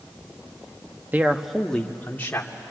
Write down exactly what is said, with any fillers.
They are wholly unshackled.